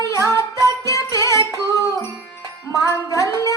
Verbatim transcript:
ಯಾತಕ್ಕೆ ಬೇಕು ಮಾಂಗಲ್ಯ